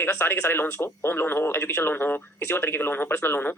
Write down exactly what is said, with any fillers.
सारे के सारे लोन्स को, होम लोन हो, एजुकेशन लोन हो, किसी और तरीके का लोन हो, पर्सनल लोन हो,